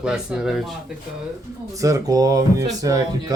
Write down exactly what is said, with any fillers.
Класні речі. Церковні всякі.